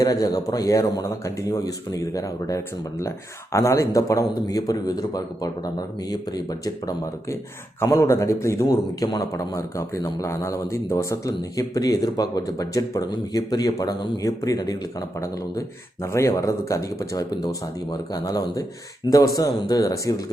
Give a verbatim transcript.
இளையராஜாக்கு அப்புறம் A R Rahman தான் கண்டினியூவாக யூஸ் பண்ணியிருக்காரு, அவர் டைரக்ஷன் பண்ணல. அதனால் இந்த படம் வந்து மிகப்பெரிய எதிர்பார்க்கப்பட்ட படமாக இருக்குது, மிகப்பெரிய பட்ஜெட் படமாக இருக்குது. கமலோட நடிப்பில் இதுவும் ஒரு முக்கியமான படமாக இருக்குது அப்படின்னு நம்பலாம். அதனால் வந்து இந்த வருஷத்தில் மிகப்பெரிய எதிர்பார்க்கப்பட்ட பட்ஜெட் படங்களும் மிகப்பெரிய படங்களும் மிகப்பெரிய நடிகர்களுக்கான படங்கள் வந்து நிறைய வர்றதுக்கு அதிகபட்ச வாய்ப்பு இந்த வருஷம் அதிகமாக இருக்குது. அதனால் வந்து இந்த வருஷம் வந்து ரசிகர்களுக்கு